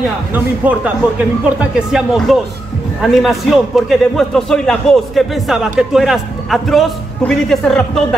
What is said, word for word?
No me importa, porque me importa que seamos dos. Animación, porque demuestro soy la voz. ¿Qué pensabas? ¿Que tú eras atroz? Tú viniste a ser raptón.